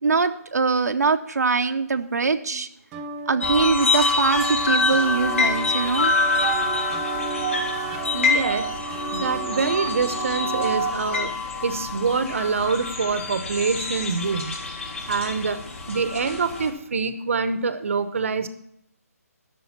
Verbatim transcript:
Not uh, now trying the bridge again with the farm to table movements, you know. Yet, that very distance is uh, is what allowed for population boom and the end of the frequent localized